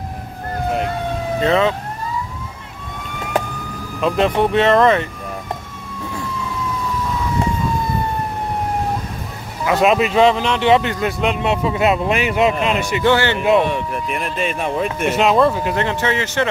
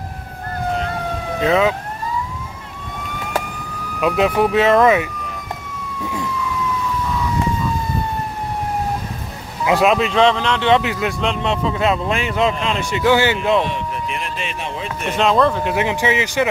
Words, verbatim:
Yep. Hope that food be alright. I said, I'll be driving now, dude. I'll be just letting motherfuckers have the lanes, all kind of shit. Go ahead and go. At the end of the day, it's not worth it. It's not worth it because they're going to tear your shit up.